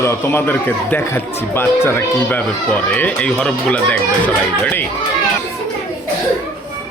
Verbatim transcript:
তোমাদেরকে দেখাচ্ছি বাচ্চারা কিভাবে পড়ে। এই হরফগুলো দেখবে সবাই। রেডি?